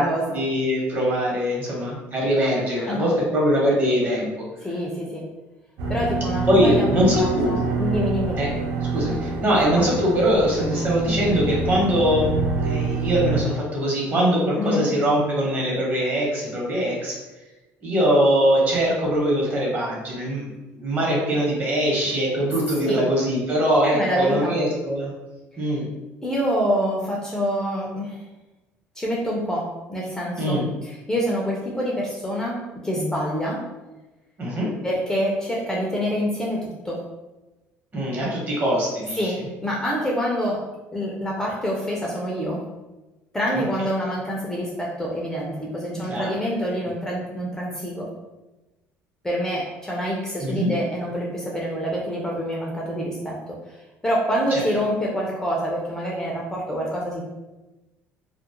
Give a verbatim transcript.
Di provare insomma a riemergere, a volte è proprio una perdita di tempo. Sì, sì, sì. Però tipo una Poi compagnia non so tu dimmi, dimmi. eh, scusami. No, e non so tu, però s stavo dicendo che quando ehm, io almeno son fatto così, quando qualcosa Mh-mh. si rompe con le proprie ex, i propri ex, io cerco proprio di voltare pagina. Il il mare è pieno di pesci, ecco, è brutto dirla Sì, così, però eh beh, la ecco non verità. riesco mh. Io faccio ci metto un po', nel senso, Mh. io sono quel tipo di persona che sbaglia Mh-mh. perché cerca di tenere insieme tutto. Mh, a tutti i costi Sì, dici. ma anche quando l la parte offesa sono io, tranne quando è Okay. una mancanza di rispetto evidente, tipo se c'è un Chiaro. tradimento lì non tran non transigo. Per me c'è una X su di Mh-mh. te e non voglio più sapere nulla, perché lì proprio mi hai mancato di rispetto. Però quando si Certo. rompe qualcosa, perché magari nel rapporto qualcosa si